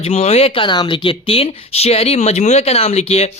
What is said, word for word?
मजमूए का नाम लिखिए, तीन शेरी मजमूए का नाम लिखिए